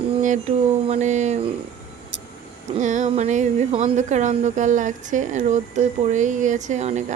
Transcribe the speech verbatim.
একটু মানে মানে অন্ধকার অন্ধকার লাগছে, রোদ তো পড়েই গেছে অনেক।